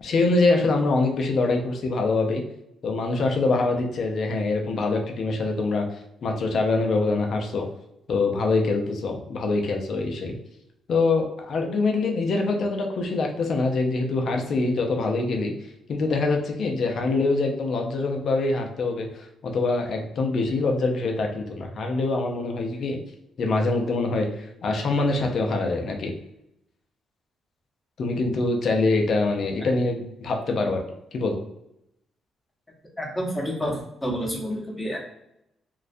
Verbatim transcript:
সেই অনুযায়ী আসলে আমরা অনেক বেশি লড়াই করছি ভালোভাবেই। তো মানুষ আসলে বাহাবা দিচ্ছে যে হ্যাঁ এরকম ভালো একটা টিমের সাথে তোমরা মাত্র চার রানের ব্যবধানে হারছো, তো ভালোই খেলতেছো, ভালোই খেলছো এই সেই। তো আলটিমেটলি নিজের হয়তো এতটা খুশি লাগতেছে না, যে যেহেতু হারছি যত ভালোই খেলি, কিন্তু দেখা যাচ্ছে কি যে হারলেও যে একদম লজ্জাজনক ভাবেই হারতে হবে, অথবা একদম বেশি লজ্জার বিষয় তা কিন্তু না। হারলেও আমার মনে হয় যে কি, যে মাঝে মধ্যে মনে হয় আহ সম্মানের সাথেও হারা যায় নাকি। তুমি কিন্তু চাইলে এটা মানে এটা নিয়ে ভাবতে পারো আর কি, কি বলো? একদম সঠিক কথা বলেছো বন্ধু তুমি।